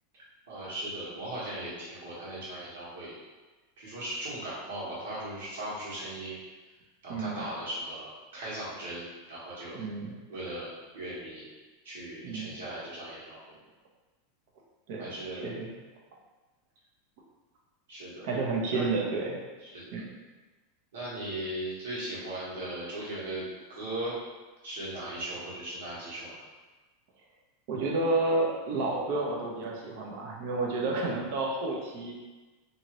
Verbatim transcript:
啊，是的，我好像也听过他那场演唱会，据说是重感冒吧，发不出发不出声音，然后他打嗯了什么开嗓针，然后就嗯为了乐迷去撑嗯，下来这场演唱会，还对，是确实是的。还是很拼的，对，是的。嗯。那你最喜欢的周杰伦的歌是哪一首，或者是哪几首呢？我觉得老歌我都比较喜欢吧，因为我觉得可能到后期